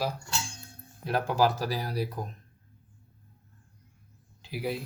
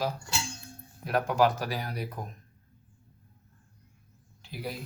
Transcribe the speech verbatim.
ਜਿਹੜਾ ਆਪਾਂ ਵਰਤਦੇ ਹਾਂ, ਦੇਖੋ। ਠੀਕ ਹੈ ਜੀ।